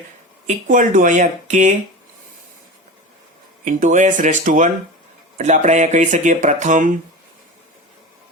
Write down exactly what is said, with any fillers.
equal to અહીંયા k into S raise to one, એટલે આપણે અહીંયા કહી શકીએ પ્રથમ